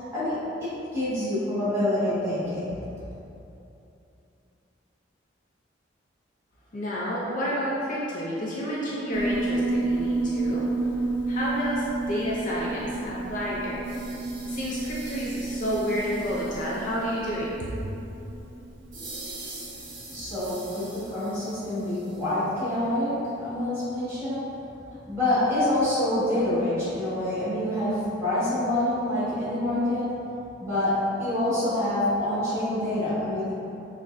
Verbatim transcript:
I mean, it gives you probability thinking. So cryptocurrencies can be quite chaotic, uh, Melissa mentioned, but it's also data rich in a way. I mean, you have price and volume like any market, but you also have on-chain data. I mean,